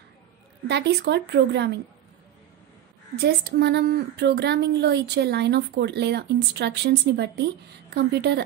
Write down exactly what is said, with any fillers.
That is called programming. Just మనం ప్రోగ్రామింగ్లో ఇచ్చే line of code లేదా ఇన్స్ట్రక్షన్స్ని బట్టి కంప్యూటర్